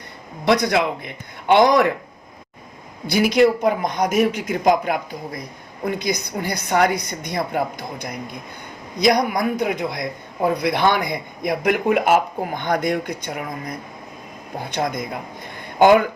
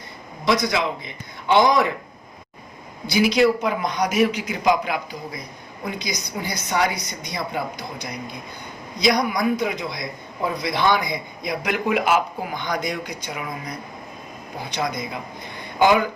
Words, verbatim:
बच जाओगे। और जिनके ऊपर महादेव की कृपा प्राप्त हो गई उनकी उन्हें सारी सिद्धियां प्राप्त हो जाएंगी। यह मंत्र जो है और विधान है यह बिल्कुल आपको महादेव के चरणों में पहुंचा देगा। और